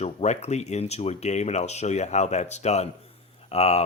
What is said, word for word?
directly into a game, and I'll show you how that's done. Um,